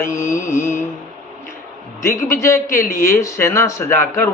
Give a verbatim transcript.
दिग्विजय के लिए सेना सजाकर